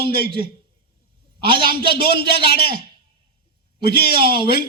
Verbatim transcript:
द्यायचे. आज आमच्या दोन ज्या गाड्या म्हणजे